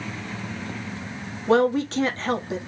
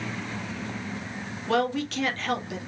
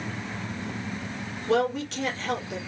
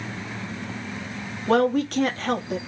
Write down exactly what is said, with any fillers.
Well, we can't help it.